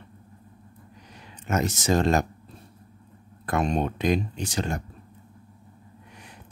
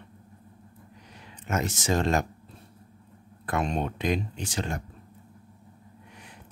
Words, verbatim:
là x lập cộng một trên x lập.